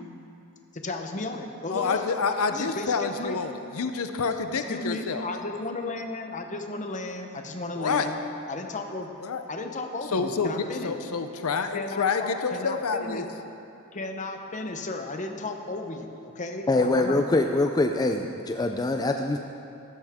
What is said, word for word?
To challenge me on it. Those oh, I, I, I just challenged you on it. You just contradicted yourself. I just want to land. I just want to land. I just want to land. Right. I didn't talk over. Right. I didn't talk over. So, so, get, so, so try, can try and get yourself out of this. Can I finish, sir? I didn't talk over you. Okay. Hey, wait, real quick, real quick. Hey, uh, Dunn, after you.